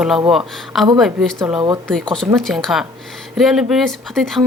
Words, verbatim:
lawo abo bai bridge to lawo tui kosomna chengkha railway bridge phati thang